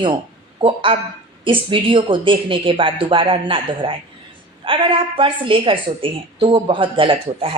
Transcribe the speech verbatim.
को अब इस वीडियो को देखने के बाद दोबारा ना दोहराएं। अगर आप पर्स लेकर सोते हैं तो वो बहुत गलत होता है।